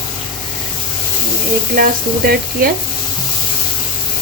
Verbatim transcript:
एक गिलास दूध ऐड किया,